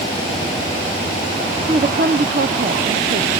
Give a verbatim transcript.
To the clumsy cold head and face.